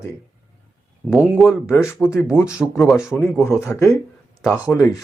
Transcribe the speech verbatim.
মঙ্গল, বৃহস্পতি, বুধ, শুক্র বা শনি গ্রহ থাকে তাহলেই